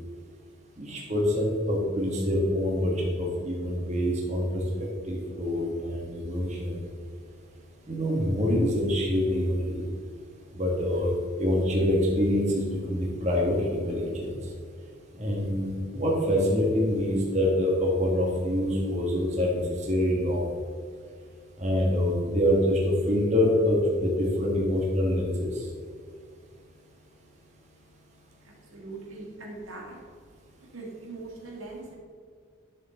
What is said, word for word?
Each person uh, builds their own version of human based on perspective, growth, and evolution. You know, memory isn't shared evenly, but uh, even shared experiences become the private intelligence. And what fascinating me is that uh, one of these puzzles are necessarily wrong, and uh, they are just a filter uh, through the different emotional lenses. Absolutely. And that emotional lens